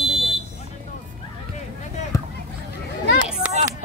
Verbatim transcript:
Yes.